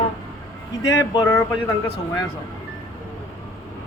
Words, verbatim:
कितेंय बरळपाची तांकां संवय आसा.